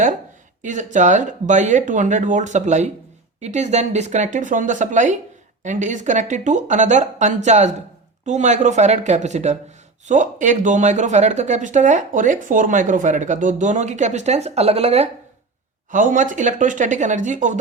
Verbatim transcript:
is charged by a two hundred volt supply. It is then disconnected from the supply and is connected to another uncharged two microfarad capacitor. So so, एक दो microfarad का capacitor है और एक four microfarad का, दो दोनों की कैपेसिटेंस अलग अलग है. How much electrostatic energy of